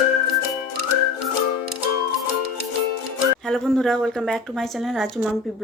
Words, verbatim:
Hello বন্ধুরা, welcome back to my channel Raju Mampi.